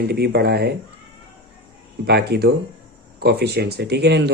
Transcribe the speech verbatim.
भी बड़ा है बाकी दो कोफिशिएंट से, ठीक है इन